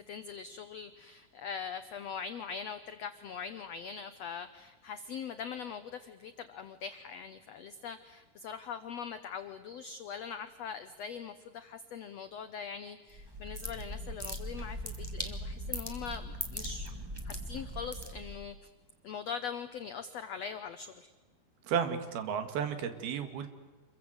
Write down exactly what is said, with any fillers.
تنزل الشغل آه، في مواعيد معينة وترجع في مواعيد معينة، فحاسين ما دام انا موجودة في البيت ابقى متاحة يعني. فلسه بصراحة هما ما تعودوش، ولا انا عارفة ازاي المفروض احسن الموضوع ده يعني بالنسبة للناس اللي موجودين معايا في البيت، لانه بحس ان هما مش حاسين خالص انه الموضوع ده ممكن يأثر عليا وعلى شغلي. فاهمك طبعا، فاهمك قد ايه.